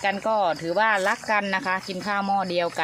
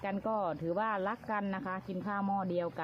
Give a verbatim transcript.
กันก็ถือว่ารักกันนะคะกินข้าวหม้อเดียวกัน